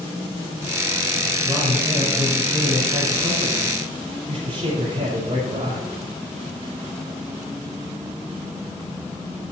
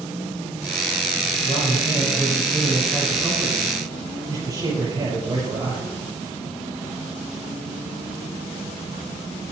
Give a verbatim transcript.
Ron had been doing a type of company, used to shave their head and wear their eye.